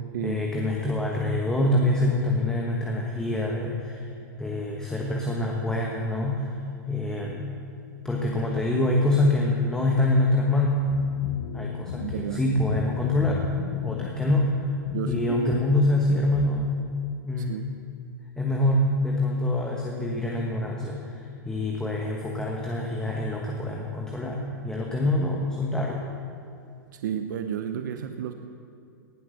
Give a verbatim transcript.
eh, que nuestro alrededor también se contamine de nuestra energía, de, de ser personas buenas, ¿no? Eh, Porque como te digo, hay cosas que no están en nuestras manos. Hay cosas que sí Ya, podemos controlar, otras que no. yo Y sí, aunque el mundo sea así, hermano, mm, sí, es mejor de pronto a veces vivir en la ignorancia y pues enfocar nuestra energía en lo que podemos controlar y en lo que no, no, soltarlo. sí, pues yo siento que esa filosofía